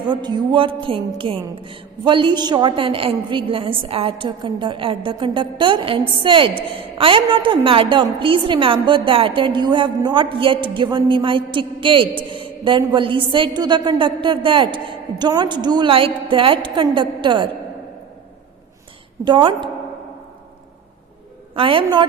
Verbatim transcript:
what you are thinking. Wali shot an angry glance at, uh, at the conductor and said, I am not a madam, please remember that, and you have not yet given me my ticket. Then Wali said to the conductor that, don't do like that, conductor. Don't. I am not